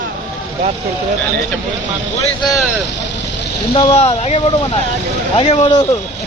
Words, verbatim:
बात करते रहते हैं। जिंदाबाद, आगे बढ़ो मना, आगे बढ़ो।